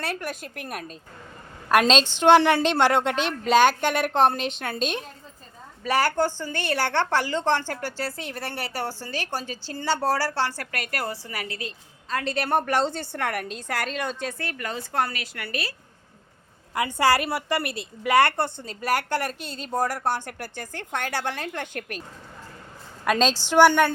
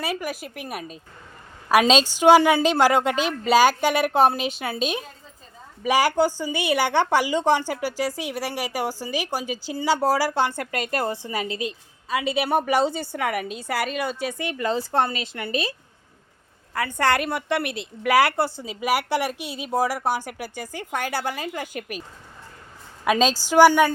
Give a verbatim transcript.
Nine plus shipping అండి. And next one అండి మరొకటి బ్లాక్ కలర్ కాంబినేషన్ అండి. బ్లాక్ వస్తుంది, ఇలాగా పళ్ళు కాన్సెప్ట్ వచ్చేసి ఈ విధంగా అయితే వస్తుంది. కొంచెం చిన్న బోర్డర్ కాన్సెప్ట్ అయితే వస్తుందండి ఇది. అండ్ ఇదేమో బ్లౌజ్ ఇస్తున్నాడండి. ఈ శారీలో వచ్చేసి బ్లౌజ్ కాంబినేషన్ అండి. అండ్ శారీ మొత్తం ఇది బ్లాక్ వస్తుంది, బ్లాక్ కలర్కి ఇది బోర్డర్ కాన్సెప్ట్ వచ్చేసి five double nine plus shipping. And next one అండి